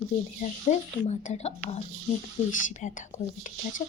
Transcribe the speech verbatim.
বেঁধে রাখবে, তো মাথাটা অনেক বেশি ব্যথা করবে, ঠিক আছে?